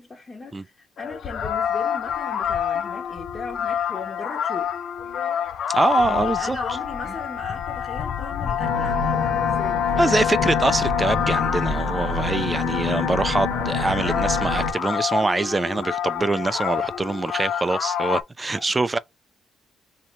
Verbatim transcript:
نفتح هنا. م. انا كان بالنسبه لي المطعم بتاع هناك ايه بتاعه هناك هو مجرد سوق. اه اه بالظبط. انا عمري مثلا ما قعدت اتخيل طعم الاكل عنده ازاي. زي فكره قصر الكبابجي عندنا، هو هي يعني بروح اقعد اعمل للناس، ما اكتب لهم اسمهم عايز زي ما هنا بيطبلوا الناس وما بيحطوا لهم ملوخيه وخلاص. هو شوف